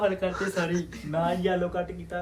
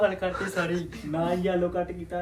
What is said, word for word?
ਹਲ ਕਰਤੇ ਸਾਰੀ ਨਾ ਯੈਲੋ ਕੱਟ ਕੀਤਾ